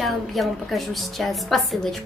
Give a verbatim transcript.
Я вам покажу сейчас посылочку.